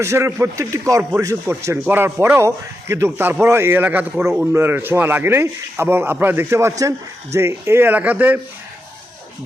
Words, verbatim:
শহরের প্রত্যেকটি কর পরিশোধ করছেন, করার পরেও কিন্তু তারপরেও এই এলাকাতে কোনো উন্নয়নের ছোঁয়া লাগেনি। এবং আপনারা দেখতে পাচ্ছেন যে এই এলাকাতে